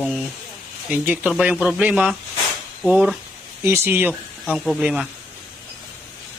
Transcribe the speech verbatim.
Kung injector ba yung problema or E C U ang problema.